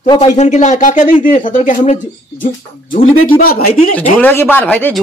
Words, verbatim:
तो पैसा के ला का क्या दे सतर के हमने झूलवे की बात भाई थी झूलवे की बात भाई थी।